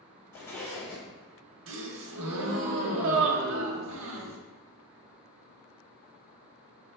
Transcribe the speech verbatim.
Mm.